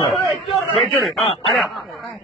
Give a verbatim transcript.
വെച്ചോളൂ. ആ അല്ല